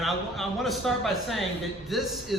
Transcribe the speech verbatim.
I, I want to start by saying that this is